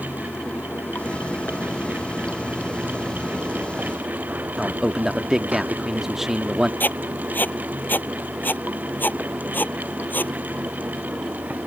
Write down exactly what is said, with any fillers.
I've opened up a big gap between these machine number one.